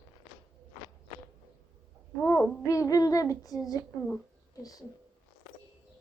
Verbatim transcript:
Bu bir günde bitirecek bunu. Kesin.